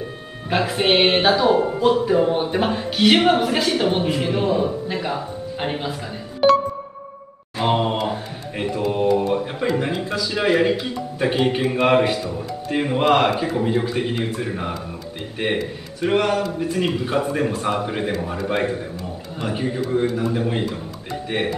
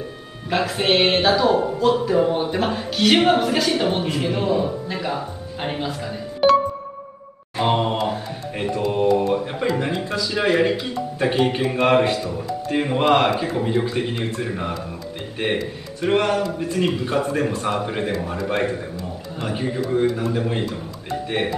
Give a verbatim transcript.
学生だとおって思うって、まあ基準は難しいと思うんですけど、なんかありますかね。ああ、えっとやっぱり何かしらやりきった経験がある人っていうのは結構魅力的に映るなと思っていて、それは別に部活でもサークルでもアルバイトでも、まあ究極何でもいいと思っていて、